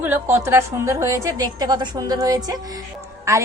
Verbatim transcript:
গুলো কতটা সুন্দর হয়েছে, দেখতে কত সুন্দর হয়েছে। আর